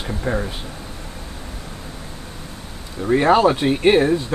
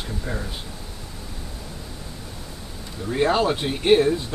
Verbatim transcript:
comparison. The reality is